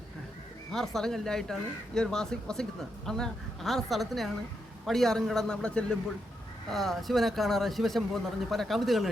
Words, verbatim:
ആറ് സ്ഥലങ്ങളിലായിട്ടാണ് ഈ ഒരു വാസി വസിക്കുന്നത്. അന്ന് ആറ് സ്ഥലത്തിനെയാണ് പടിയാറും കടന്ന് അവിടെ ചെല്ലുമ്പോൾ ശിവനെ കാണാറ് ശിവശംഭു എന്ന് പറഞ്ഞ് പല കവിതകൾ